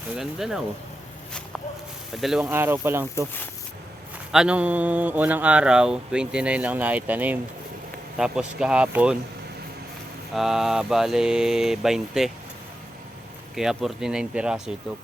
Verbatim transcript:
Maganda na oh. Padalawang araw pa lang to. Anong unang araw, twenty-nine lang naitanim. Tapos kahapon, uh, bale twenty. Kaya forty-nine piraso ito.